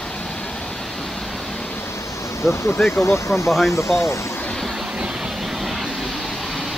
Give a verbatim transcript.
Let's go take a look from behind the falls.